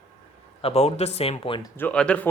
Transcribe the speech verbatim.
About the same point. जो other